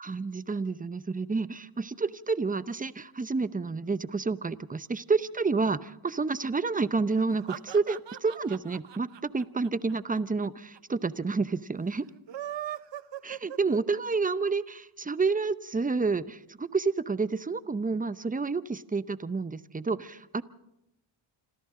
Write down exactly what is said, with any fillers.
感じたんですよね。それで、ま、一人一人は私初めてなので自己紹介とかして、一人一人は、ま、そんな喋らない感じのなんか普通で普通なんですね。全く一般的な感じの人たちなんですよね。でもお互いがあんまり喋らず、すごく静かで、で、その子も、まあ、それを予期していたと思うんですけど、あ